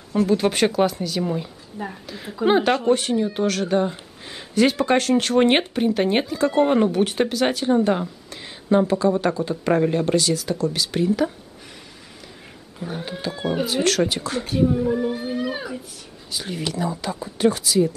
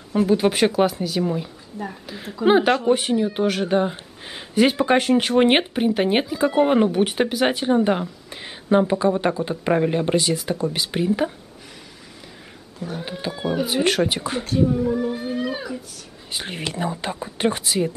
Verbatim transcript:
Он будет вообще классный зимой. Да. И такой ну и так осенью тоже, да. Здесь пока еще ничего нет, принта нет никакого, но будет обязательно, да. Нам пока вот так вот отправили образец такой без принта. Вот, вот такой вот свитшотик. Если видно, вот так вот трехцветный.